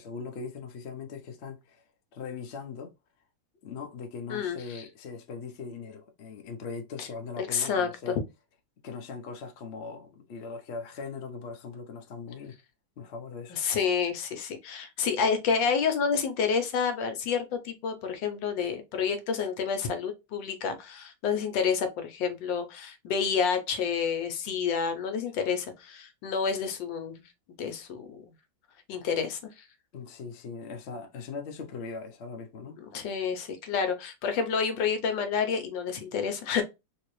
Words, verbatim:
Según lo que dicen oficialmente es que están revisando, ¿no? De que no Mm, se, se desperdicie dinero en, en proyectos que valgan la pena, que no exacto. sean, que no sean cosas como ideología de género, que por ejemplo que no están muy, muy a favor de eso. Sí, sí, sí. Sí, a que a ellos no les interesa ver cierto tipo, por ejemplo, de proyectos en el tema de salud pública, no les interesa, por ejemplo, V I H, SIDA, no les interesa, no es de su, de su interés, ¿no? Sí, sí, esa, es una de sus prioridades ahora mismo, ¿no? Sí, sí, claro. Por ejemplo, hay un proyecto de malaria y no les interesa.